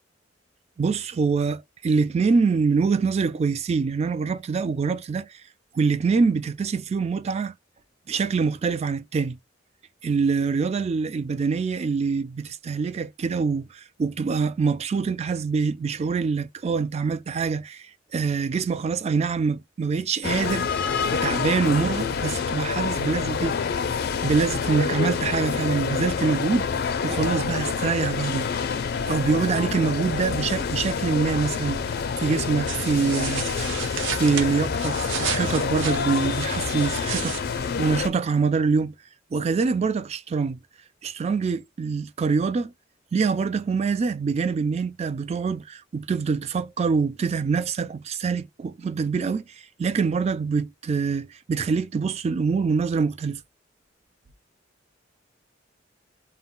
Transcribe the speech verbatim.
بص، هو الاتنين من وجهة نظري كويسين. يعني انا جربت ده وجربت ده، والاتنين بتكتسب فيهم متعة بشكل مختلف عن التاني. الرياضة ال- البدنية اللي بتستهلكك كده و- وبتبقى مبسوط، انت حاسس ب- بشعور انك اه انت عملت حاجة. آه، جسمك خلاص، اي نعم، ما ما بقتش قادر وتعبان ومرهق، بس بتبقى حاسس بلذة ايه، بلذة انك عملت حاجة فعلا، بذلت مجهود وخلاص بقى استريح بعدين. او بيعود عليك المجهود ده بشكل بشكل ما، مثلا في جسمك، في في لياقتك، في صحتك برضك، بي- بتحسن من صحتك ونشاطك على مدار اليوم. وكذلك برضك الشطرنج. الشطرنج كرياضة ليها برضك مميزات، بجانب ان انت بتقعد وبتفضل تفكر وبتتعب نفسك وبتستهلك مدة كبيرة قوي، لكن برضك بت بتخليك تبص الامور من نظرة مختلفة.